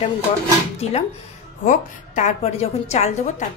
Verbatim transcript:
আমি দিলাম হোক, তারপরে যখন চাল দেবো তার